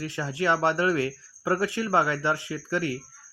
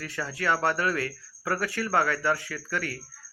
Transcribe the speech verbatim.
शहाजी आबा दळवे, प्रगतशील बागायतदार शेतकरी